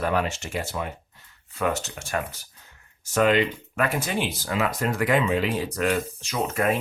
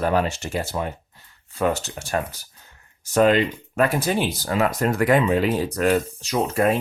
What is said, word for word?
I managed to get my first attempt. So that continues, and that's the end of the game, really. It's a short game.